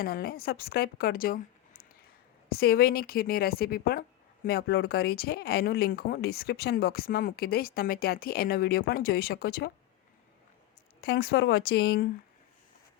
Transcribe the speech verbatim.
ચેનલને સબસ્ક્રાઈબ કરજો। સેવઈની ખીરની રેસીપી પણ મેં અપલોડ કરી છે, એનું લિંક હું ડિસ્ક્રિપ્શન બોક્સમાં મૂકી દઈશ, તમે ત્યાંથી એનો વિડીયો પણ જોઈ શકો છો। Thanks for watching.